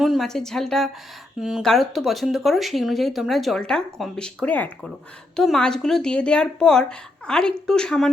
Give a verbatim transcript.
যেমন মাছের ঝালটা গাঢ়ত্ব পছন্দ করো সেই অনুযায়ী তোমরা জলটা কম বেশি করে অ্যাড করো। তো মাছগুলো দিয়ে দেওয়ার পর আর একটু সামান্য